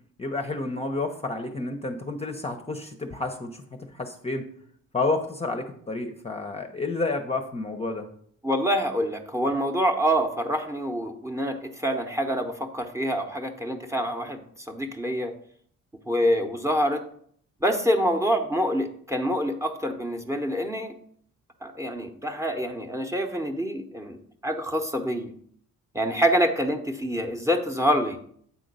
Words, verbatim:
يبقى حلو إن هو بيوفّر عليك إن أنت أنت كنت لسه هتخش تبحث وتشوف هتبحث فين، فهو اختصر عليك الطريق، فإيه اللي ضايقك بقى في الموضوع ده؟ والله هاقول لك، هو الموضوع آه فرّحني و وإن أنا لقيت فعلًا حاجة أنا بافكّر فيها أو حاجة اتكلّمت فيها مع واحد صديق ليّا و وظهرت، بس الموضوع مُقلق، كان مُقلق أكتر بالنسبة لي لإني أ يعني ده ح يعني أنا شايف إن دي آمم حاجة خاصة بيّا، يعني حاجة أنا اتكلّمت فيها، إزاي تظهر لي؟